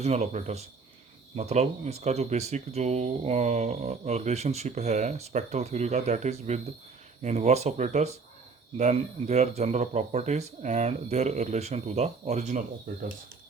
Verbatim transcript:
Regional operators, मतलब इसका जो बेसिक जो रिलेशनशिप uh, है स्पेक्ट्रल थ्योरी का, that is with inverse operators, then their general properties and their relation to the original operators.